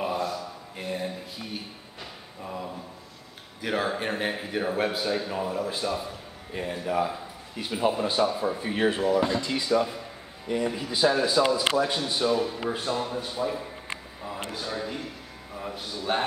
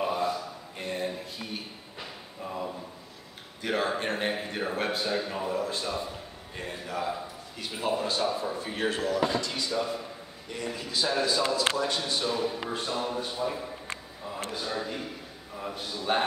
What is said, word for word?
uh, and he um, did our internet, he did our website and all that other stuff, and uh, he's been helping us out for a few years with all our I T stuff, and he decided to sell this collection, so we're selling this pipe, uh, this R D, uh, which is a lab.